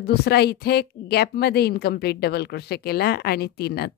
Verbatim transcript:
दुसरा इथे गॅपमध्ये incomplete double crochet केला आणि तीन